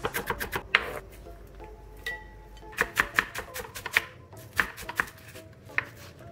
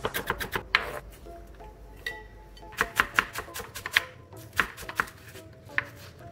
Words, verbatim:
(no speech)